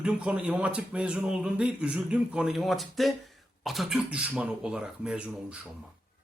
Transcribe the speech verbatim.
Üzüldüğüm konu İmam Hatip mezunu olduğum değil, üzüldüğüm konu İmam Hatip'te Atatürk düşmanı olarak mezun olmuş olmam.